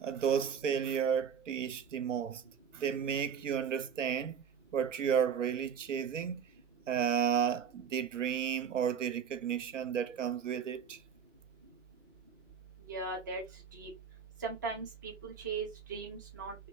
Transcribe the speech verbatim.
Uh, those failures teach the most. They make you understand what you are really chasing, uh, the dream or the recognition that comes with it. Yeah, that's deep. Sometimes people chase dreams not